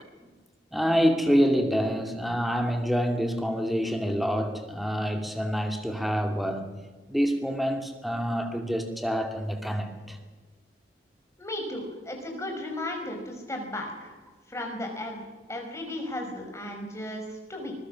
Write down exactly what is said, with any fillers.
Uh, it really does. Uh, I'm enjoying this conversation a lot. Uh, it's uh, nice to have uh, these moments uh, to just chat and uh, connect. Me too. It's a good reminder to step back from the ev- everyday hustle and just to be.